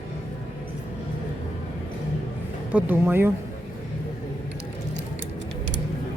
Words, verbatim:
Подумаю.